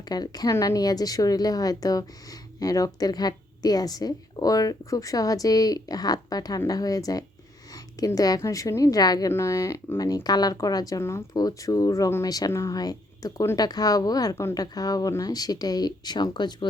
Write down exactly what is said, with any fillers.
কেননা নিয়াজের শরীরে হয়তো রক্তের ঘাটতি আছে, ওর খুব সহজেই হাত পা ঠান্ডা হয়ে যায়। কিন্তু এখন শুনি ড্রাগনে মানে কালার করার জন্য প্রচুর রং মেশানো হয়, তো কোনটা খাওয়াবো আর কোনটা খাওয়াবো না সেটাই সংকোচ বোধ